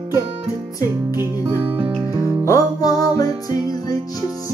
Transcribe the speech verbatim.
get to taking of all it's easy just